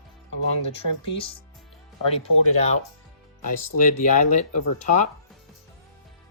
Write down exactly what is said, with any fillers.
along the trim piece. Already pulled it out. I slid the eyelet over top,